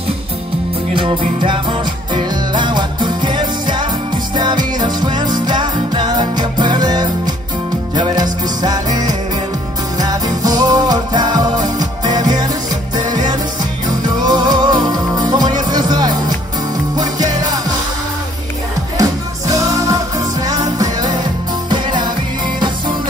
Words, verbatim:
porque no pintamos el agua turquesa. Esta vida es nuestra, nada que perder, ya verás que sale bien, nada importa hoy. Te vienes, te vienes y yo no. Como ya se sabe, porque la magia de tus ojos me hace ver que la vida es un